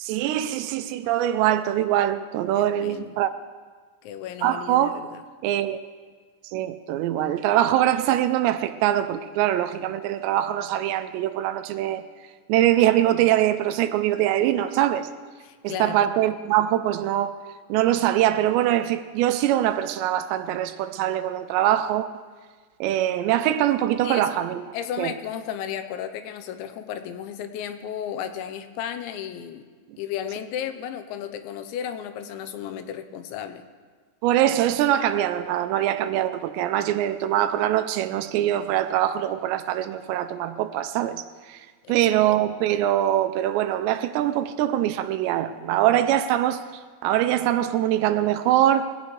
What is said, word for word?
Sí, sí, sí, sí, todo igual, todo igual, todo Qué el mismo bien. Qué bueno, Melina, de trabajo. verdad. eh, sí, todo igual. El trabajo, gracias a Dios, no me ha afectado, porque claro, lógicamente en el trabajo no sabían que yo por la noche me, me bebía mi botella de prosecco, mi botella de vino, ¿sabes? Esta Claro. parte del trabajo, pues no, no lo sabía, pero bueno, en fin, yo he sido una persona bastante responsable con el trabajo. Eh, me ha afectado un poquito Sí, con la eso, familia. eso me Que, consta, María. Acuérdate que nosotros compartimos ese tiempo allá en España y, y realmente, bueno, cuando te conocieras, una persona sumamente responsable. Por eso, eso no ha cambiado nada, no había cambiado, porque además yo me tomaba por la noche, no es que yo fuera al trabajo y luego por las tardes me fuera a tomar copas, ¿sabes? Pero, pero, pero bueno, me ha afectado un poquito con mi familia. Ahora ya estamos, ahora ya estamos comunicando mejor,